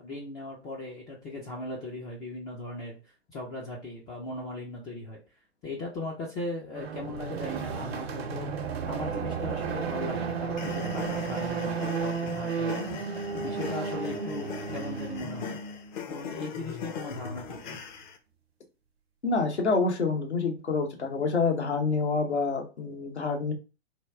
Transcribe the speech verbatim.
ঋণ নেওয়ার পরে এটার থেকে ঝামেলা তৈরি হয়, বিভিন্ন ধরনের ঝগড়াঝাটি বা মনোমালিন্য তৈরি হয়। তো এটা তোমার কাছে কেমন লাগে জানি না, আমার জিনিসটা আসলে ভালো লাগে বিষয়টা আসলে একটু কেমন জানি মনে হয়। তো এই জিনিস নিয়ে তোমার ধারণা কি? না, সেটা অবশ্যই বন্ধু, তুমি ঠিক কথা বলছো। টাকা পয়সা ধার নেওয়া বা ধার